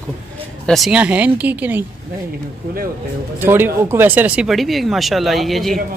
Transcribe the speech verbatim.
रस्सियाँ हैं इनकी कि नहीं? नहीं, खुले होते हैं। थोड़ी वैसे रस्सी पड़ी भी है माशाल्लाह। ये जी